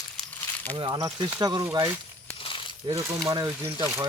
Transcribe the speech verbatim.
আমি আনার চেষ্টা করবো গাইস। এরকম মানে ওই জিনটা ভয়